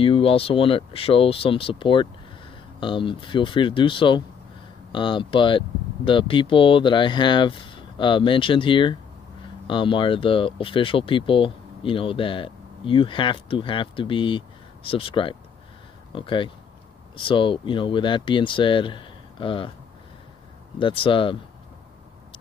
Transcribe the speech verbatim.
you also want to show some support, um, feel free to do so. Uh, but the people that I have uh, mentioned here um, are the official people, you know, that you have to have to be subscribed. Okay, so you know, with that being said, uh, that's uh,